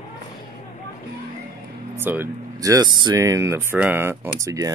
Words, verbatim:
So just seeing the front once again.